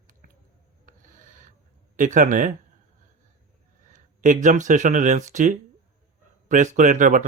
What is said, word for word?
এখানে এক্সাম সেশনের রেঞ্জটি প্রেস করে এন্টার বাটন